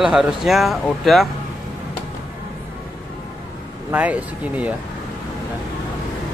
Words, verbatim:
Harusnya udah naik segini ya.